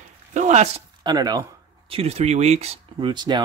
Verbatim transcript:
For the last, I don't know, two to three weeks, roots down.